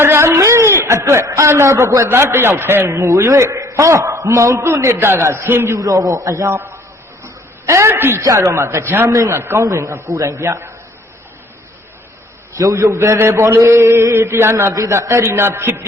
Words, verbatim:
ရာမင်းအတွက်အာနာပကွက်သားတယောက်ထဲငို၍ဟောမောင်သူနှစ်တာကဆင်းပြူတော်ပေါ်အရောက်အဲ့ဒီကြတော့မှတရားမင်းကကောင်းတယ်အကူတိုင်ပြရုပ်ရုပ်သေးသေးပေါ်လေတရားနာပိသအဲ့ဒီနာဖြစ်